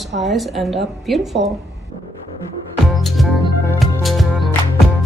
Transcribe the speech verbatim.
eyes end up beautiful.